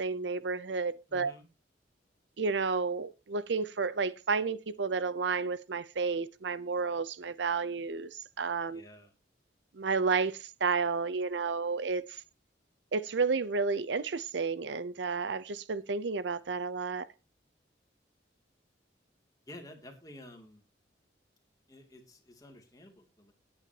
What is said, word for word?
same neighborhood, but Mhm. you know, looking for like finding people that align with my faith, my morals, my values, um, Yeah. my lifestyle, you know, it's it's really, really interesting. And uh, I've just been thinking about that a lot. Yeah, that definitely, um, I it's it's understandable to feel like